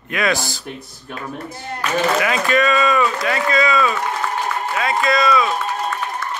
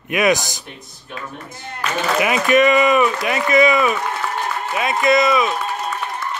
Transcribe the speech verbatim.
Yes. United States government. Thank you. Thank you. Thank you.